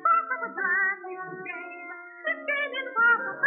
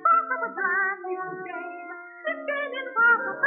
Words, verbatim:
Papa would drive me insane. This game is Papa.